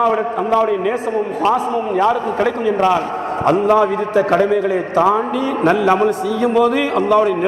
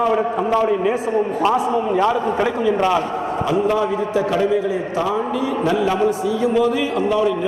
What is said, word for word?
அல்லாஹ்வுடைய நேசமும் பாசமும் யாருக்கும் கிடைக்கும் என்றால் அல்லாஹ் விதித்த கடமைகளை தாண்டி நல்ல அமல் செய்யும் போது அல்லாஹ்வுடைய